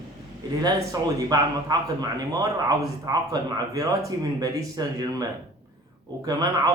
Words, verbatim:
الهلال السعودي بعد ما تعاقد مع نيمار عاوز يتعاقد مع فيراتي من باريس سان جيرمان، وكمان عاوز